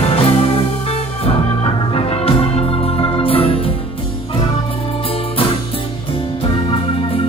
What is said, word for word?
(no speech)